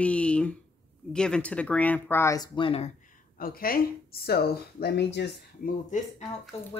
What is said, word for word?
be given to the grand prize winner. Okay, so let me just move this out the way.